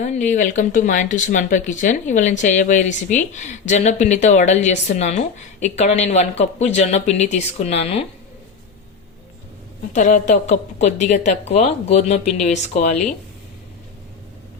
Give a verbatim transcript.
అండి welcome to మా ఇంటి మన్పై కిచెన్. ఇవాళ నేను చేయబోయే రెసిపీ జొన్న పిండితో వడలు చేస్తున్నాను. ఇక్కడ నేను వన్ కప్పు జొన్న పిండి తీసుకున్నాను. తర్వాత ఒక కప్పు కొద్దిగా తక్కువ గోధుమ పిండి వేసుకోవాలి.